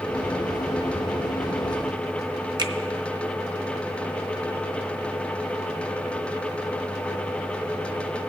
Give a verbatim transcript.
(no speech)